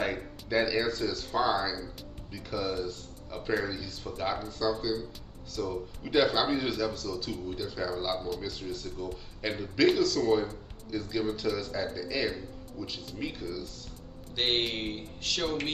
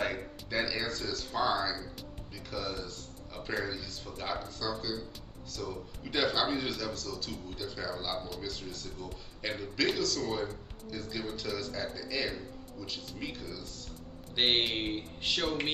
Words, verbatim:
Like, that answer is fine because apparently he's forgotten something. So we definitely, I mean, this is episode two, but we definitely have a lot more mysteries to go. And the biggest one is given to us at the end, which is Mika's. They show me